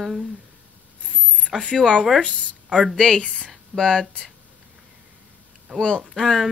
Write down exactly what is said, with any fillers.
um, a few hours or days, but well, um